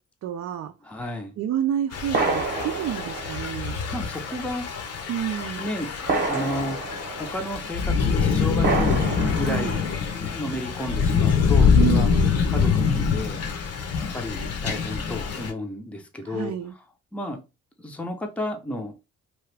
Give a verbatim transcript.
とははい。言わない方がいいんですかね？ま、そこがうーん。ね、あの、他の生活に支障が出るぐらいのめり込んでしまうと、それは家族なんで、やっぱり大変と思うんですけど、はい。まあ、その方の